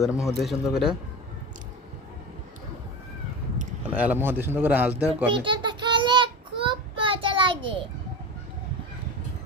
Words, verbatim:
আলাম মহোদয় সুন্দর করে আলাম মহোদয় সুন্দর করে হাস দাও। খুব মজা লাগে।